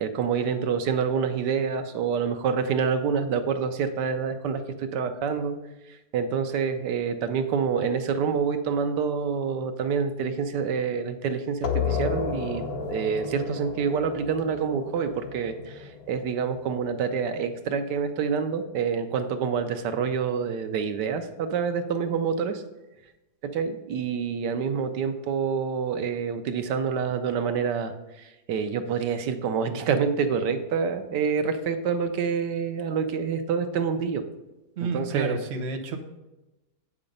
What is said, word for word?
el como ir introduciendo algunas ideas o a lo mejor refinar algunas de acuerdo a ciertas edades con las que estoy trabajando. Entonces, eh, también como en ese rumbo voy tomando también inteligencia, eh, la inteligencia artificial y eh, en cierto sentido igual aplicándola como un hobby porque es digamos como una tarea extra que me estoy dando eh, en cuanto como al desarrollo de, de ideas a través de estos mismos motores. ¿Cachai? Y al mismo tiempo eh, utilizándola de una manera, eh, yo podría decir como éticamente correcta eh, respecto a lo que, a lo que es todo este mundillo. Mm, claro, Entonces, sí, de hecho,